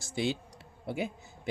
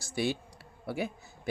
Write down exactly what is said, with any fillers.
state. Okay,